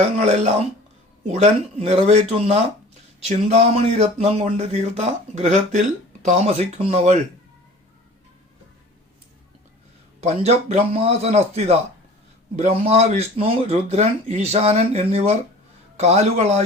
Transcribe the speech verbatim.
ങ്ങളെല്ലാം ഉടൻ നിറവേറ്റുന്ന ചിന്താമണി രത്നം കൊണ്ട് തീർത്ത ഗൃഹത്തിൽ താമസിക്കുന്നവൾ. പഞ്ചബ്രഹ്മാസനസ്ഥിത ബ്രഹ്മ, വിഷ്ണു, രുദ്രൻ, ഈശാനൻ എന്നിവർ കാലുകളായി